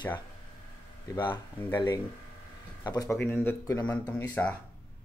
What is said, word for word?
siya. Diba? Ang galing. Tapos pag pinindot ko naman tong isa,